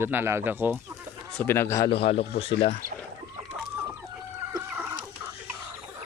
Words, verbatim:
Nalaga ko. So pinaghalo-halo ko po sila.